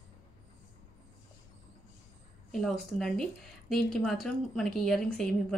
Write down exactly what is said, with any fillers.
ఇలా వస్తుందండి. దీనికి మాత్రం మనకి ఇయర్ రింగ్స్ ఏమి ఇవ్వలేదు.